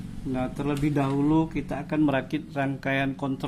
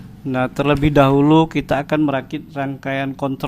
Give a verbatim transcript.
Nah, terlebih dahulu kita akan merakit rangkaian kontrol